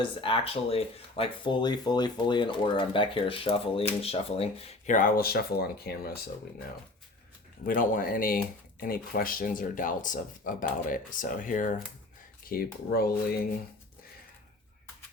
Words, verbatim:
is actually like fully, fully, fully in order. I'm back here shuffling, shuffling. Here, I will shuffle on camera so we know. We don't want any any questions or doubts of about it. So here, keep rolling.